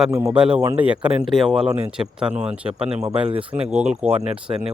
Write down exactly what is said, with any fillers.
మీ mobile ఇవ్వండి, ఎక్కడ entry అవ్వాలో నేను చెప్తాను అని చెప్పని నేను మొబైల్ తీసుకుని గూగుల్ కోఆర్డినేట్స్ అన్నీ